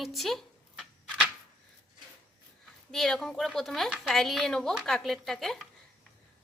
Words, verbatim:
নিচ্ছি, দিয়ে এরকম করে প্রথমে ফ্যালিয়ে নেবো কাকলেটটাকে।